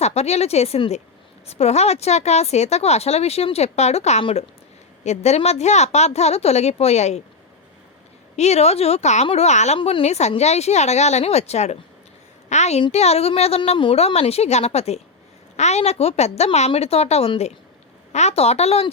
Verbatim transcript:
తపర్యలు చేసింది. స్పృహ వచ్చాక సీతకు అసలు విషయం చెప్పాడు కాముడు. ఇద్దరి మధ్య అపార్థాలు తొలగిపోయాయి. ఈరోజు కాముడు ఆలంబుణ్ణి సంజాయిషి అడగాలని వచ్చాడు. ఆ ఇంటి అరుగు మీదున్న మూడో మనిషి గణపతి. ఆయనకు పెద్ద మామిడి తోట ఉంది. ఆ తోటలోంచి